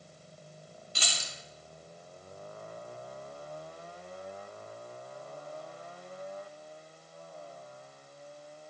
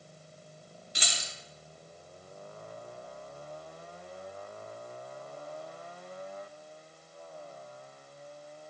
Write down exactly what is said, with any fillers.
(no speech)